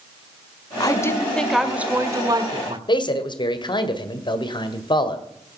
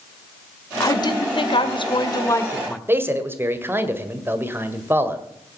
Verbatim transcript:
I didn't think I was going to like it. They said it was very kind of him and fell behind and followed.